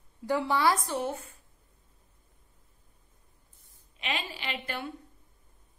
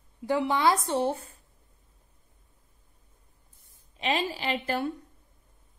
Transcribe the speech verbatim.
the mass of n atom